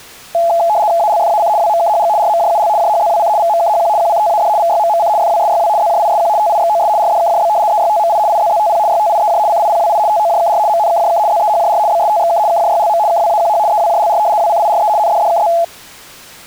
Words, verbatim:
(no speech)